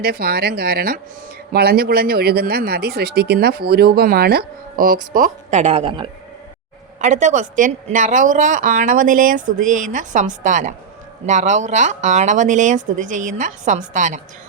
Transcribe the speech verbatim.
ഇതിൻ്റെ ഭാരം കാരണം വളഞ്ഞു പുളഞ്ഞ് ഒഴുകുന്ന നദി സൃഷ്ടിക്കുന്ന ഭൂരൂപമാണ് ഓക്സ്ബോ തടാകങ്ങൾ. അടുത്ത ക്വസ്റ്റ്യൻ, നറൗറ ആണവ നിലയം സ്ഥിതി ചെയ്യുന്ന സംസ്ഥാനം. നറൗറ ആണവ നിലയം സ്ഥിതി ചെയ്യുന്ന സംസ്ഥാനം